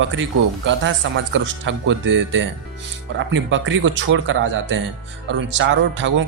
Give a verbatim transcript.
बकरी को गधा समझकर उस ठग को दे देते हैं और अपनी बकरी को छोड़कर आ जाते हैं और उन चारों ठगों